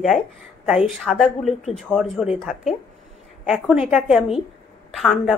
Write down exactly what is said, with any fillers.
যায়, তাই সাদাগুলো একটু ঝরঝরে থাকে। এখন এটাকে আমি ঠান্ডা